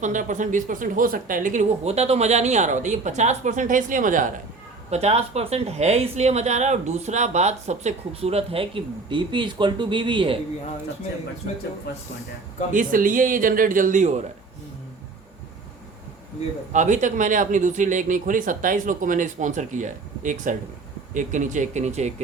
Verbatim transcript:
पंद्रह परसेंट बीस परसेंट हो सकता है, लेकिन वो होता तो मज़ा नहीं आ रहा होता। ये पचास परसेंट है इसलिए मज़ा आ रहा है, पचास परसेंट है इसलिए मज़ा आ रहा है। और दूसरा बात सबसे खूबसूरत है कि D P equal to be we है, इसलिए ये जनरेट जल्दी हो रहा है। अभी तक मैंने अपनी दूसरी लेग नहीं खोली, सत्ताईस लोग को मैंने स्पॉन्सर किया है एक साइड में, एक के नीचे एक के नीचे एक के